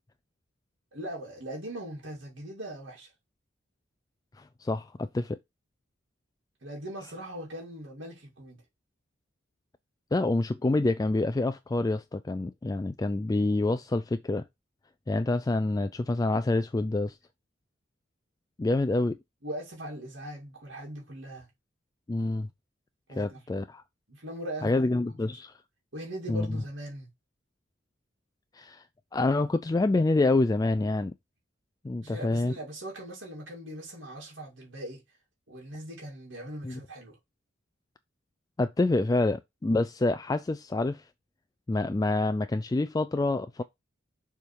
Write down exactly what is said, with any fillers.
لا، القديمة ممتازة، الجديدة وحشة. صح، اتفق. القديمة الصراحة هو كان ملك الكوميديا. لا، ومش الكوميديا، كان بيبقى فيه افكار يا اسطى، كان يعني كان بيوصل فكرة. يعني انت مثلا تشوف مثلا عسل اسود ده يا اسطى، جامد قوي. وآسف على الإزعاج والحاجات دي كلها امم كانت كانت أف- أفلام رايقة حاجات جامدة وفشخ. فشخ. وهنيدي برضو مم. زمان. انا ما كنتش بحب هنيدي قوي زمان يعني، انت مش عارف، بس فاهم. لا بس هو كان مثلا لما كان بيمثل مع أشرف عبد الباقي والناس دي كان بيعملوا ميكسات حلوة. اتفق فعلا، بس حاسس عارف، ما ما ما كانش ليه فترة فترة